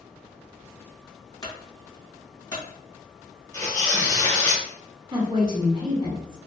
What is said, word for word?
Halfway to repayments,